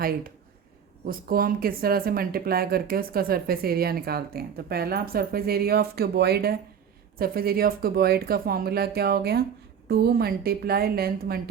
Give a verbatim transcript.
Height, उसको हम किस तरह से मल्टीप्लाई करके उसका सरफेस एरिया निकालते हैं। तो पहला आप सरफेस एरिया ऑफ क्यूबॉइड है, सरफेस एरिया ऑफ क्यूबॉइड का फॉर्मूला क्या हो गया, टू मल्टीप्लाई लेंथ मल्टी